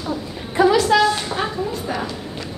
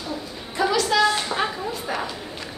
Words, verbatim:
Kamusta? Ah, kamusta?